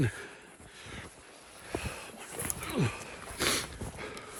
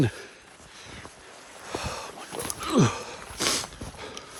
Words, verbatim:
Oh my God.